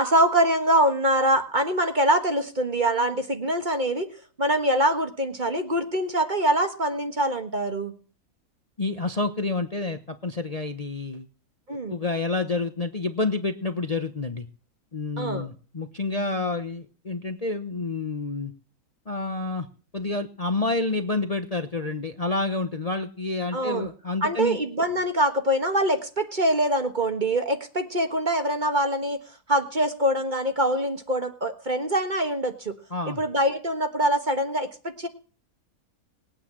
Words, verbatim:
అసౌకర్యంగా ఉన్నారా అని మనకు ఎలా తెలుస్తుంది? అలాంటి సిగ్నల్స్ అనేవి మనం ఎలా గుర్తించాలి? గుర్తించాక ఎలా స్పందించాలంటారు? ఈ అసౌకర్యం అంటే తప్పనిసరిగా ఇది హ్మ్. ఎక్కువగా ఎలా జరుగుతుందంటే ఇబ్బంది పెట్టినప్పుడు జరుగుతుందండి. ఆ! హ్మ్. ముఖ్యంగా ఈ ఏంటంటే హ్మ్. ఆహ్, కొద్దిగా అమ్మాయిల్ని ఇబ్బంది పెడతారు చూడండి. అలాగా ఉంటుంది. వాళ్ళకి అంటే అవును. అంటే అందుకని ఇబ్బందని కాకపోయినా వాళ్ళు ఎక్స్‌పెక్ట్ చేయలేదనుకోండి. ఎక్స్‌పెక్ట్ చేయకుండా ఎవరైనా వాళ్ళని హగ్ చేసుకోవడం గాని, కౌగిలించుకోవడం ఆహ్, ఫ్రెండ్స్ అయినా అయ్యుండొచ్చు. ఆ! ఇప్పుడు బయట ఉన్నప్పుడు అలా సడెన్‌గా ఎక్స్‌పెక్ట్ చే